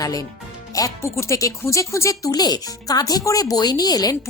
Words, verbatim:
জানালেন। এক পুকুর থেকে খুঁজে খুঁজে তুলে কাঁধে করে বয়ে নিয়ে এলেন